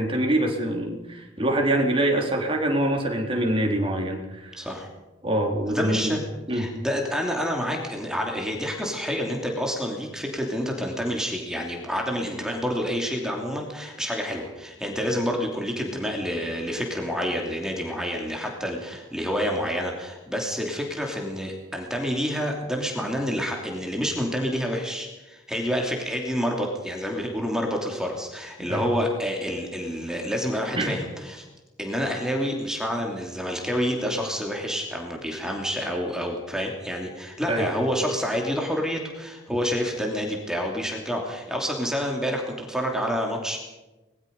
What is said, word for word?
ينتمي ليه، بس الواحد يعني بيلاقي اسهل حاجه ان هو مثلا ينتمي لنادي معين. صح. اه ده مش ده انا انا معاك ان على هي دي حاجه صحيه ان انت يبقى اصلا ليك فكره ان انت تنتمي لشيء. يعني عدم الانتماء برضو لاي شيء ده عموما مش حاجه حلوه. يعني انت لازم برضو يكون ليك انتماء لفكر معين، لنادي معين، حتى لهوايه معينه. بس الفكره في ان انتمي ليها ده مش معناه ان اللي حق ان اللي مش منتمي ليها وحش. هي دي بقى الفكره، هي دي المربط، يعني زي ما بيقولوا مربط الفرس، اللي هو ال ال لازم يبقى واحد فاهم ان انا اهلاوي مش معنى ان الزملكاوي ده شخص وحش او ما بيفهمش او او فاهم يعني. لا، هو شخص عادي، ده حريته، هو شايف ده النادي بتاعه بيشجعه. ابسط مثال، امبارح كنت بتفرج على ماتش